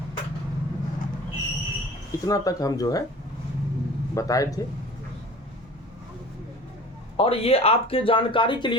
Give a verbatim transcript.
इतना तक हम जो है बताए थे। और ये आपके जानकारी के लिए